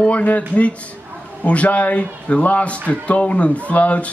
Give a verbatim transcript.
hoor net niet hoe zij de laatste tonen fluit.